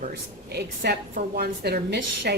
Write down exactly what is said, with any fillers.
except for ones that are misshaped